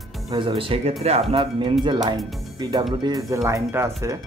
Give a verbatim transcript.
হয়ে যাবে। সেই ক্ষেত্রে আপনার মেন যে লাইন পিডব্লিউডি যে লাইনটা আছে